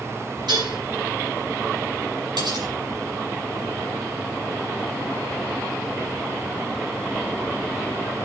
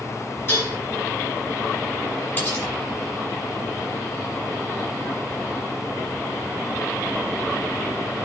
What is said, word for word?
(no speech)